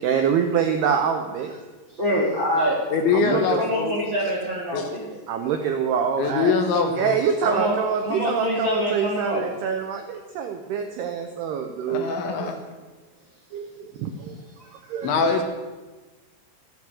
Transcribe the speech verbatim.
Okay, the replay not off, bitch. Hey, uh, it is off. I'm looking at what all. It is off. Okay, you talking about coming? You talking about coming to you turn around? Get your bitch ass up, dude. Now it's.